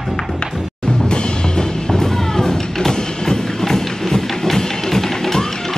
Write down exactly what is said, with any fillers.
(no speech)